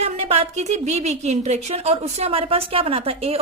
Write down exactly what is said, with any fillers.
हमने बात की थी बी बी की इंटरेक्शन और उससे हमारे पास क्या बना था, ए